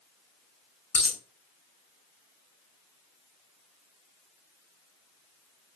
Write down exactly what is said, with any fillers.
(no speech)